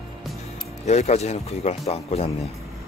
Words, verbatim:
여기까지 해놓고 이걸 또 안 꽂았네.